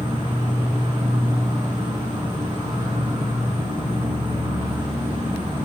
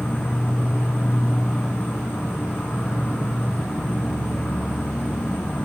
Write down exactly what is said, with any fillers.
(no speech)